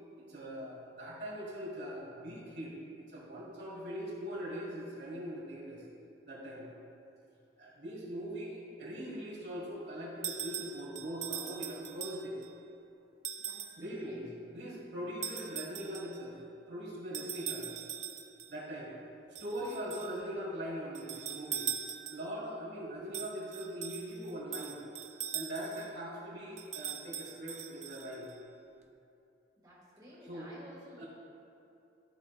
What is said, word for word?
It's a that time itself it's a big hit. It's a one seventy-five days, two hundred days. It's running in the theaters that time. Uh, This movie re-released also collected three to four crores amount in the first day. That's great. Re-release. This producer is Rajinikanth itself. Produced by Rajinikanth that time. Story also Rajinikanth line only in this movie. Lord, I mean Rajinikanth itself he will give you one line, and director has to be uh, take a script with the line. That's great. I So also